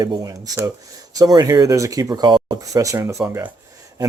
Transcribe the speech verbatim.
table wins. So somewhere in here, there's a keeper called the Professor and the Fungi.